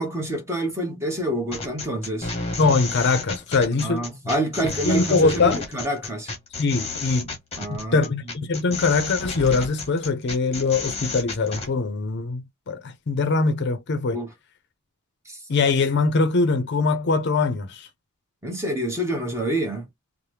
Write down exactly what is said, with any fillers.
El concierto de él fue el D C de Bogotá, entonces. No, en Caracas. O sea, él hizo ah, el, el, el, el, el concierto de Caracas. Sí, y ah. terminó el concierto en Caracas y horas después fue que lo hospitalizaron por un, por un derrame, creo que fue. Uf. Y ahí el man creo que duró en coma cuatro años. En serio, eso yo no sabía.